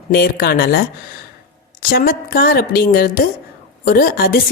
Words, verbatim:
நேர்காணலை. சமத்கார் அப்படிங்கிறது ஒரு அதிசயம்